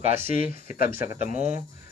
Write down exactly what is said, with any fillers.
kasih kita bisa ketemu